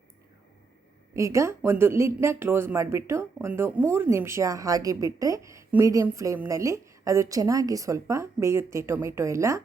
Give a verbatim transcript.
ಈಗ ಒಂದು ಲಿಡ್ನ ಕ್ಲೋಸ್ ಮಾಡಿಬಿಟ್ಟು ಒಂದು ಮೂರು ನಿಮಿಷ ಹಾಗೆ ಬಿಟ್ಟರೆ ಮೀಡಿಯಮ್ ಫ್ಲೇಮ್ನಲ್ಲಿ ಅದು ಚೆನ್ನಾಗಿ ಸ್ವಲ್ಪ ಬೇಯುತ್ತೆ ಟೊಮೆಟೊ ಎಲ್ಲ.